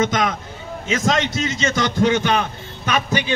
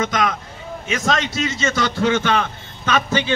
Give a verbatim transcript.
এসআইটির যে তৎপরতা তার থেকে